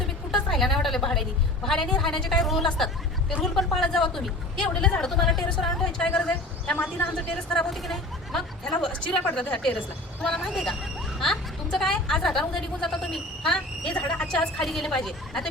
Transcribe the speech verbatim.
तुम्ही कुठंच राहिला नाही एवढ्याला भाड्याने भाड्याने राहण्याचे काय रूल असतात ते रूल पण पाळत जावा तुम्ही. एवढेला झाडं तुम्हाला टेरेसवर आणून ठेवायची काय गरज आहे? त्या मातीनं आमचं टेरेस खराब होते की नाही, मग ह्याला चिऱ्या पडतात ह्या टेरेसला. तुम्हाला माहिती आहे का? हां तुमचं काय आज राहता उद्या निघून जाता तुम्ही. हां हे झाडं आजच्या आज खाली गेले पाहिजे, नाही तर